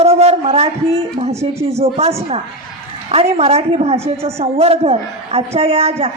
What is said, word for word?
बरोबर मराठी भाषेची जोपासना आणि मराठी भाषेचं संवर्धन आजच्या या